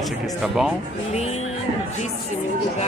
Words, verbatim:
Esse aqui está bom? Lindíssimo lugar.